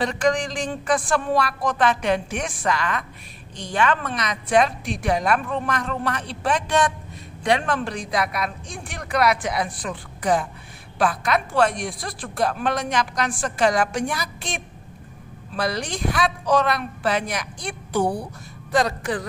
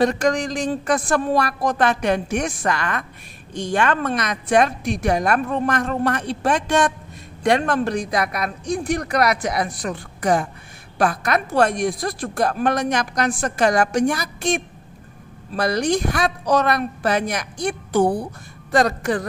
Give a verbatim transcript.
Berkeliling ke semua kota dan desa, ia mengajar di dalam rumah-rumah ibadat dan memberitakan Injil Kerajaan Surga. Bahkan Tuhan Yesus juga melenyapkan segala penyakit. Melihat orang banyak itu tergerak